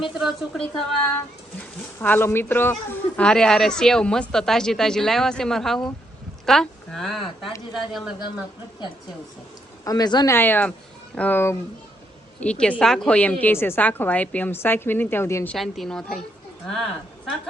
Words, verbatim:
મિત્રો ચોકડી ખાવા હાલો મિત્રો હારે હારે સેવ મસ્ત તાજી તાજી લાવ્યા છે માર હાહુ કા હા તાજી તાજી અમાર ગામમાં પ્રખ્યાત સેવ છે અમે જો ને આ ઈ કે શાક હોય એમ કે છે શાખવા આપી એમ શાખવી નહીં ત્યાં સુધી શાંતિ ન થાય હા શાખ